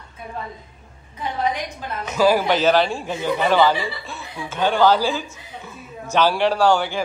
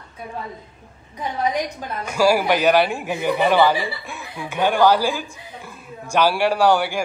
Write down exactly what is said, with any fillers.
घर वाले घर वाले बना ले भैया रानी घर वाले घर वाले जांगड़ ना होवे के